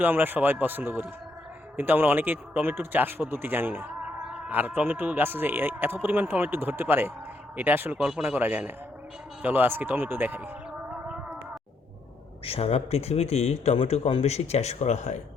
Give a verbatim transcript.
আমরা সবাই পছন্দ করি, কিন্তু আমরা অনেকে টমেটোর চাষ পদ্ধতি জানি না। আর টমেটো গাছে যে এত পরিমাণ টমেটো ধরতে পারে এটা আসলে কল্পনা করা যায় না। চলো আজকে টমেটো দেখাই। সারা পৃথিবীতেই টমেটো কম বেশি চাষ করা হয়।